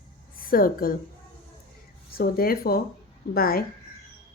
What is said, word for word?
circle. So therefore, by